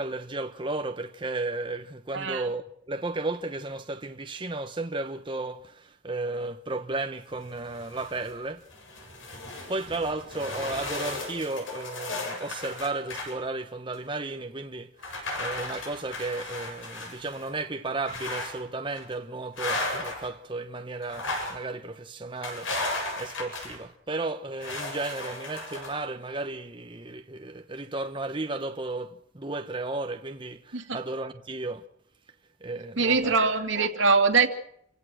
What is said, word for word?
allergia al cloro perché Ah, quando le poche volte che sono stato in piscina ho sempre avuto eh, problemi con eh, la pelle. Poi tra l'altro ho- adoro anch'io eh, osservare ed esplorare i fondali marini, quindi è una cosa che eh, diciamo non è equiparabile assolutamente al nuoto eh, fatto in maniera magari professionale e sportiva. Però eh, in genere mi metto in mare, magari eh, ritorno a riva dopo due o tre ore, quindi adoro anch'io eh, mi nuotare. ritrovo, mi ritrovo. Dai,